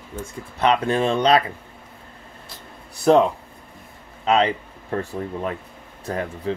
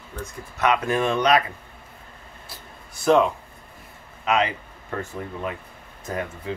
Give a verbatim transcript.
let's get to popping in and unlocking. So, I personally would like to have the